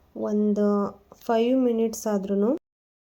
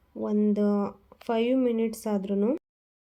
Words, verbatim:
ಒಂದು five minutes ಆದ್ರೂ